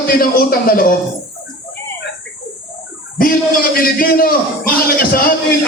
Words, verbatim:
ng utang na loob. Bilang mga Pilipino, mahalaga sa atin